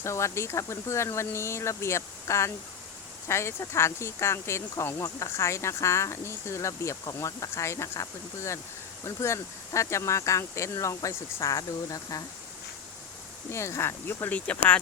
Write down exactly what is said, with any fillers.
สวัสดีค่ะเพื่อนๆวันนี้ระเบียบการใช้สถานที่กางเต็นท์ของวังตะไคร้นะคะนี่คือระเบียบของวังตะไคร้นะคะเพื่อนๆเพื่อนๆถ้าจะมากางเต็นท์ลองไปศึกษาดูนะคะเนี่ยค่ะยุพรีจะพา